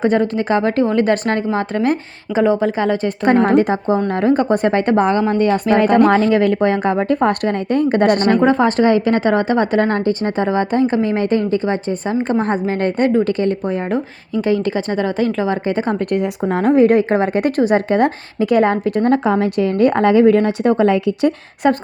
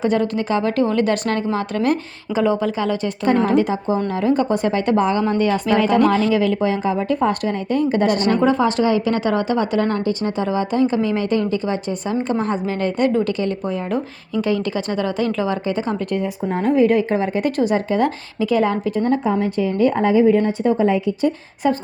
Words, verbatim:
జరుగుతుంది కాబట్టి ఓన్లీ దర్శనానికి మాత్రమే ఇంకా లోపలికి అలౌ చేస్తున్నారు. కానీ మంది తక్కువ ఉన్నారు. ఇంకా కొద్దిసేపు అయితే బాగా మంది మేమైతే మార్నింగే వెళ్ళిపోయాం కాబట్టి ఫాస్ట్ గా అయితే ఇంకా దర్శనం కూడా ఫాస్ట్ గా అయిపోయిన తర్వాత వత్తులను అంటించిన తర్వాత ఇంకా మేమైతే ఇంటికి వచ్చేసాం. ఇంకా మా హస్బెండ్ అయితే డ్యూటీకి వెళ్ళిపోయాడు. ఇంకా ఇంటికి వచ్చిన తర్వాత ఇంట్లో వర్క్ అయితే కంప్లీట్ చేసేసుకున్నాను. వీడియో ఇక్కడ వరకు అయితే చూసారు కదా, మీకు ఎలా అనిపించిందో నాకు కామెంట్ చేయండి. అలాగే వీడియో నచ్చితే ఒక లైక్ ఇచ్చి సబ్స్క్రైబ్